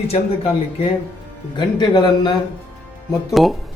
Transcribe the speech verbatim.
ಚಂದ ಕಾಣಲಿಕ್ಕೆ ಗಂಟೆಗಳನ್ನು ಮತ್ತು